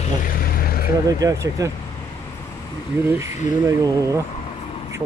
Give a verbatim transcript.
Şurada gerçekten yürüyüş, yürüme yolu olarak